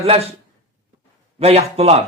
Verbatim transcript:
və yatdılar.